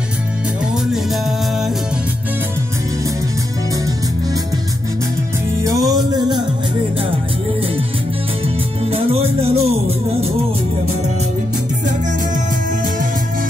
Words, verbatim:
La